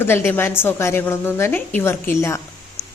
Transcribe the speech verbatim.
കൂടുതൽ ഡിമാൻഡ്സോ കാര്യങ്ങളൊന്നും തന്നെ ഇവർക്കില്ല.